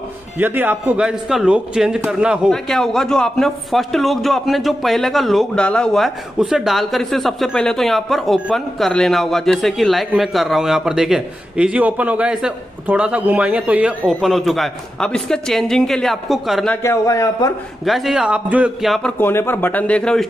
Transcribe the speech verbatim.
यदि आपको गाइस इसका लॉक चेंज करना हो, क्या होगा, जो आपने फर्स्ट लॉक जो आपने जो पहले का लॉक डाला हुआ है उसे डालकर इसे सबसे पहले तो यहाँ पर ओपन कर लेना होगा, जैसे कि लाइक मैं कर रहा हूँ। यहाँ पर देखिए इजी ओपन हो गया, इसे थोड़ा सा घुमाएंगे तो ये ओपन हो चुका है। अब इसके चेंजिंग के लिए आपको करना क्या होगा, यहाँ पर गाइस आप जो यहाँ पर कोने पर बटन देख रहे हो